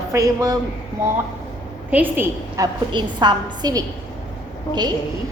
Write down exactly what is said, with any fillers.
flavor more tasty, I put in some civet. Okay. okay.